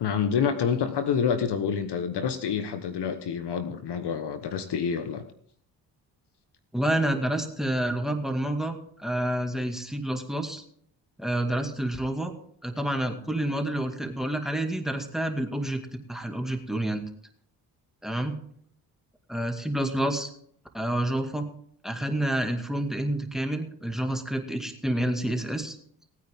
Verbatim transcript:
احنا عندنا، طب انت لحد دلوقتي، طب قول لي انت درست ايه لحد دلوقتي؟ مواد برمجة درست ايه ولا؟ والله أنا درست آه، لغات برمجة آه، زي السي بلس بلس. درست الجافا. آه، طبعا كل المواد اللي قلت بقول لك عليها دي درستها بالأوبجكت بتاعها، الأوبجكت أورينتد. تمام. سي بلس بلس، جافا. أخدنا الفرونت إند كامل، الجافا سكريبت، اتش تي ام ال، سي اس اس.